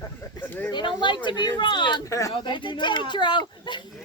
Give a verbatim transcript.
They don't like to be wrong. No, they do not. Pedro.